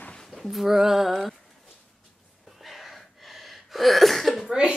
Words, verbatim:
Bruh.